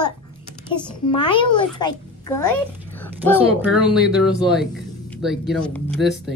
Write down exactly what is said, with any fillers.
his smile is like good. Also, apparently there was like, like you know, this thing.